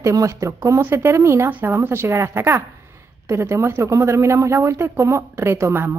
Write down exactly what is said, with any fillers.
te muestro cómo se termina, o sea, vamos a llegar hasta acá, pero te muestro cómo terminamos la vuelta y cómo retomamos.